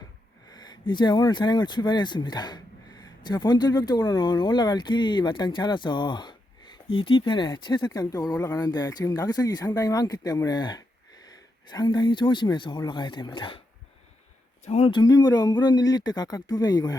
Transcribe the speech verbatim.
이제 오늘 산행을 출발했습니다. 저 본절벽 쪽으로는 올라갈 길이 마땅치 않아서 이 뒤편에 채석장 쪽으로 올라가는데 지금 낙석이 상당히 많기 때문에 상당히 조심해서 올라가야 됩니다. 자, 오늘 준비물은 물은 일 리터 각각 두 병이고요.